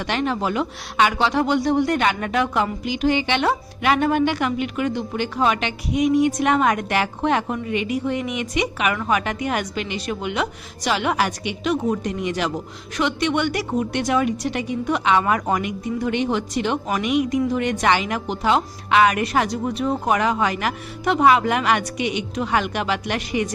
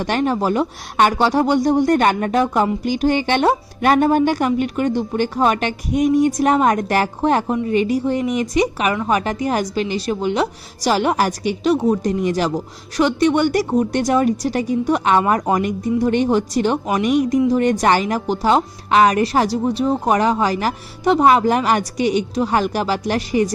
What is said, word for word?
তাই না বলো। আর কথা বলতে বলতে রান্নাটাও কমপ্লিট হয়ে গেল। রান্না বান্না কমপ্লিট করে দুপুরে খাওয়াটা খেয়ে নিয়েছিলাম। আর দেখো এখন রেডি হয়ে নিয়েছি, কারণ হঠাৎই হাজব্যান্ড এসে বললো চলো আজকে একটু ঘুরতে নিয়ে যাব। সত্যি বলতে ঘুরতে যাওয়ার ইচ্ছেটা কিন্তু আমার অনেক দিন ধরেই হচ্ছিল, অনেক দিন ধরে যাই না কোথাও, আর সাজুগুজুও করা হয় না। তো ভাবলাম আজকে একটু হালকা পাতলা সেজে